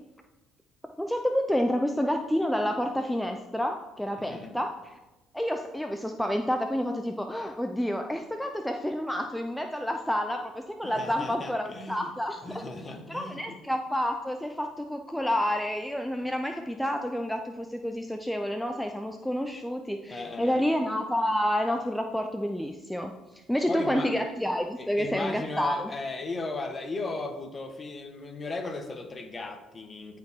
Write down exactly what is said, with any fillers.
A un certo punto entra questo gattino dalla porta finestra, che era aperta, e io, io mi sono spaventata, quindi ho fatto tipo, oddio, e sto gatto si è fermato in mezzo alla sala, proprio sai con la zampa ancora alzata, però non è scappato, si è fatto coccolare, io non mi era mai capitato che un gatto fosse così socievole, no? Sai, siamo sconosciuti, e da lì è, nata, è nato un rapporto bellissimo. Invece Poi tu quanti immagino, gatti hai, visto che sei un immagino, gattaro? eh, io guarda, io ho avuto, fi- il mio record è stato tre gatti in